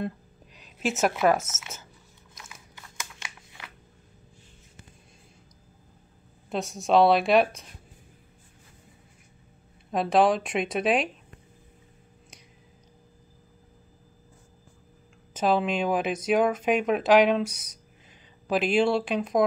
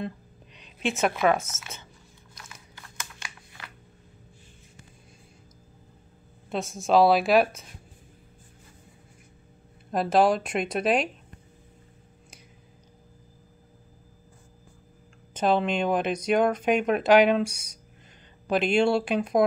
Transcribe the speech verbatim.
pizza crust. This is all I got at Dollar Tree today. Tell me what is your favorite items. What are you looking for?